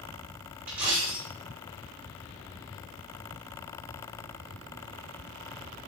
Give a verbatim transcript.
(no speech)